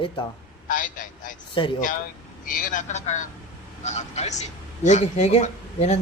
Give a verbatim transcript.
ಆಯ್ತಾ? ಆಯ್ತು ಆಯ್ತು ಆಯ್ತು ಸರಿ, ಓಕೆ. ಈಗ ಅಕಡೆ ಕಳಿಸಿ. ಹೇಗೆ ಹೇಗೆ ಏನಂತ